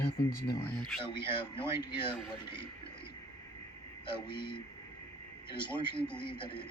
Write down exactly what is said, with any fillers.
Heavens, no, I actually... Uh, we have no idea what it ate, really. Uh, we... It is largely believed that it